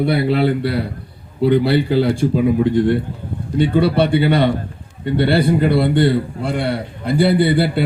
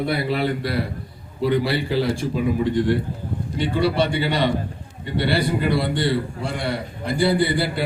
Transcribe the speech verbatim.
எங்களால் இந்த ஒரு மைல்கல்லை அச்சீவ் பண்ண முடிஞ்சது. இன்னைக்கு கூட பாத்தீங்கன்னா இந்த ரேஷன் கார்டு வந்து வர அஞ்சாம் தேதி தான்